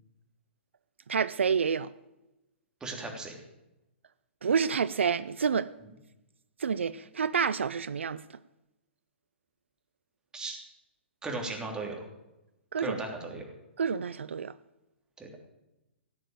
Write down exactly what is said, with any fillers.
Type C 也有，不是 Type C， 不是 Type C， 你这么这么简单，它大小是什么样子的？各种形状都有，各种大小都有，各种大小都有。对的。